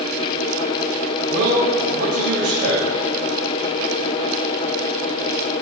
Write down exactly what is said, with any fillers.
Well, what do you expect?